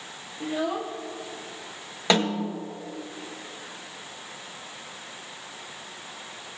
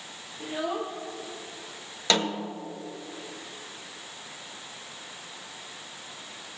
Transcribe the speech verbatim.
No.